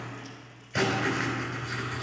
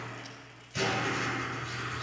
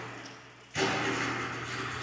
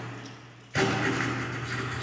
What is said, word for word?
(no speech)